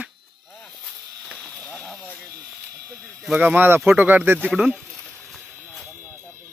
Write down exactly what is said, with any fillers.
बघा माझा फोटो काढते तिकडून.